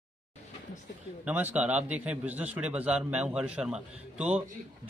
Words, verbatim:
नमस्कार, आप देख रहे हैं बिजनेस टुडे बाजार। मैं हूं हर्ष शर्मा। तो